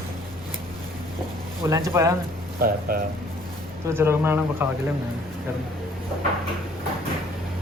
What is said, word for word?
ਉਹ ਲੰਚ ਪਾਇਆ ਉਹਨੇ? ਪਾਇਆ ਪਾਇਆ। ਤੂੰ ਚਲੋ ਮੈਂ ਉਹਨਾਂ ਨੂੰ ਵਿਖਾ ਕੇ ਲਿਆਉਂਦਾ ਕਰਨ।